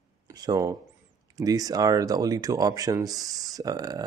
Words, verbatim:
So these are the only two options uh,